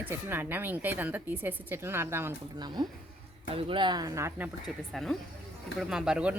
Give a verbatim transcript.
చెట్లు నాటినాము. ఇంకా ఇదంతా తీసేసి చెట్లు నాటుదాం అనుకుంటున్నాము. అవి కూడా నాటినప్పుడు చూపిస్తాను. ఇప్పుడు మా బరగోడ్